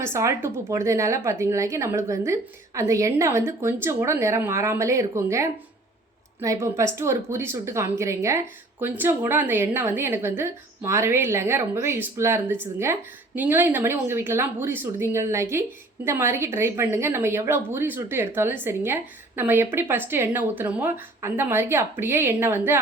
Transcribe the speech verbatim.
Salt உப்பு போடுறதுனால பார்த்திங்கனாக்கி நம்மளுக்கு வந்து அந்த எண்ணெய் வந்து கொஞ்சம் கூட நிறம் மாறாமலே இருக்குங்க. நான் இப்போ ஃபஸ்ட்டு ஒரு பூரி சுட்டு காமிக்கிறேங்க. கொஞ்சம் கூட அந்த எண்ணெய் வந்து எனக்கு வந்து மாறவே இல்லைங்க. ரொம்பவே யூஸ்ஃபுல்லாக இருந்துச்சுங்க. நீங்களும் இந்த மாதிரி உங்கள் வீட்டிலலாம் பூரி சுடுதீங்கன்னாக்கி இந்த மாதிரிக்கு ட்ரை பண்ணுங்கள். நம்ம எவ்வளோ பூரி சுட்டு எடுத்தாலும் சரிங்க, நம்ம எப்படி ஃபஸ்ட்டு எண்ணெய் ஊற்றுறோமோ அந்த மாதிரிக்கு அப்படியே எண்ணெய் வந்து